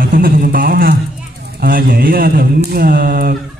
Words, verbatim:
Kính thưa thượng báo ha, à, vậy thượng uh,